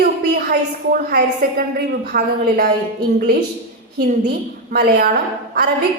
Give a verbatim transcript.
U P high school higher secondary വിഭാഗങ്ങളിലായി English, Hindi, Malayalam, Arabic